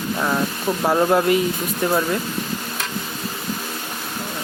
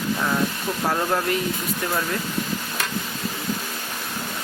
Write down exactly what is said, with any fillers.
খুব ভালোভাবেই বুঝতে পারবে।